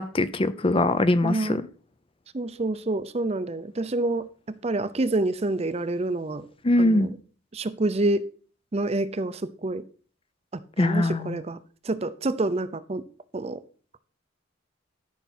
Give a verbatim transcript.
っていう記憶があります。そうそうそう、そうなんだよね。私もやっぱり飽きずに住んでいられるのは、うあの、ん。食事の影響すっごいあって、もしこあれが、ちょっと、ちょっとなんかこ、この